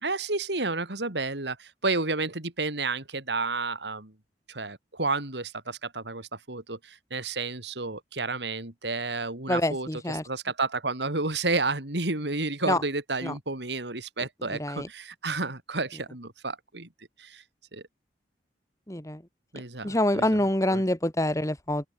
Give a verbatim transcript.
Eh sì, sì, è una cosa bella. Poi ovviamente dipende anche da, uhm, cioè quando è stata scattata questa foto. Nel senso, chiaramente una Vabbè sì, foto che è stata certo. scattata quando avevo sei anni, mi ricordo No, i dettagli no, un po' meno rispetto, ecco, direi a qualche direi. anno fa, quindi sì. Direi, sì. Diciamo Esatto, hanno un esatto. grande potere le foto.